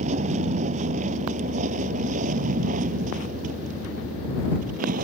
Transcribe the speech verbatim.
(no speech)